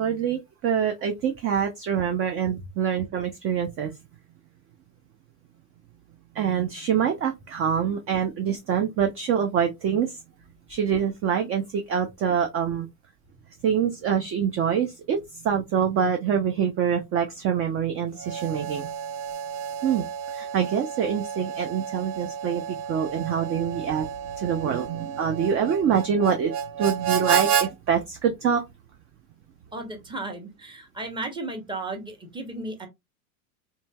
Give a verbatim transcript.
Hardly, but I think cats remember and learn from experiences. And she might act calm and distant, but she'll avoid things she didn't like and seek out the um things uh, she enjoys. It's subtle, but her behavior reflects her memory and decision making. Hmm. I guess their instinct and intelligence play a big role in how they react to the world. Uh, do you ever imagine what it would be like if pets could talk? All the time. I imagine my dog giving me a